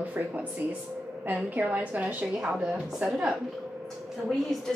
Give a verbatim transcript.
frequencies, and Caroline's going to show you how to set it up. So we use